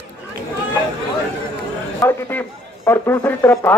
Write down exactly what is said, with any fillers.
की टीम और दूसरी तरफ